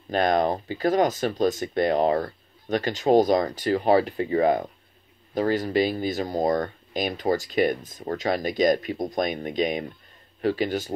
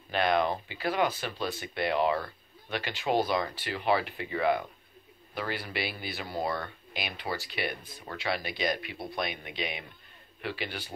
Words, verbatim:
Now, because of how simplistic they are, the controls aren't too hard to figure out. The reason being, these are more aimed towards kids. We're trying to get people playing the game who can just